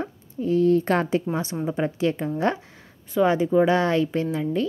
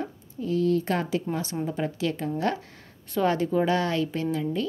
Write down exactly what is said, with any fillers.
ఈ కార్తీక మాసంలో ప్రత్యేకంగా. సో అది కూడా అయిపోయిందండి.